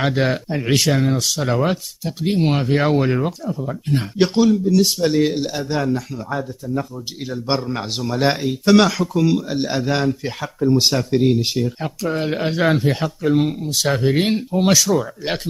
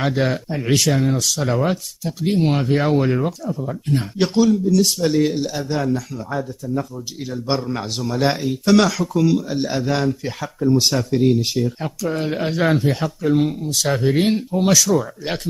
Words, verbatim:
عدا العشاء من الصلوات تقديمها في أول الوقت أفضل. نعم. يقول بالنسبة للأذان نحن عادة نخرج إلى البر مع زملائي، فما حكم الأذان في حق المسافرين يا شيخ؟ حق الأذان في حق المسافرين هو مشروع، لكن